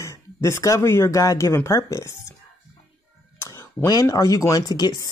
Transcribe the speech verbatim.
Discover your God-given purpose. When are you going to get